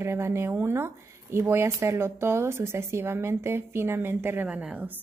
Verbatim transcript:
rebané uno y voy a hacerlo todo sucesivamente finamente rebanados.